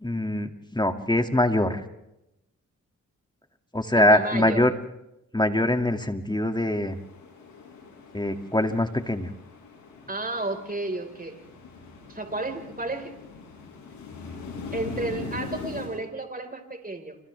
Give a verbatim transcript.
Mm, no, que es mayor. O Es sea, mayor. mayor, mayor en el sentido de eh, ¿cuál es más pequeño? Ah, ok, ok. O sea, ¿cuál es, cuál es entre el átomo y la molécula, cuál es más pequeño?